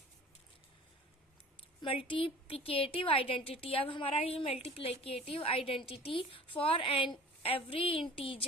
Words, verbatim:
multiplicative identity, अब हमारा ये multiplicative identity for an every integer